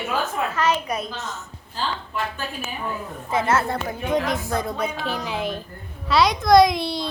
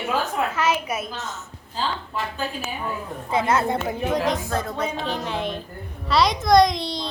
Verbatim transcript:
Hi guys, तर आज आपण त्वरित बरोबर खेळणार आहे. हाय त्वरित.